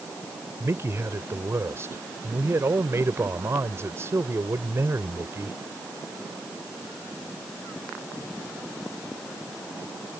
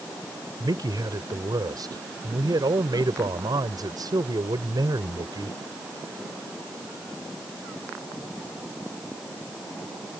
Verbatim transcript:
Mickey had it the worst. We had all made up our minds that Sylvia would marry Mickey.